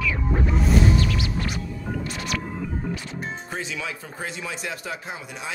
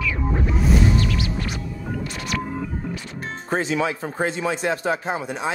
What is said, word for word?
Crazy Mike from Crazy Mikes Apps dot com with an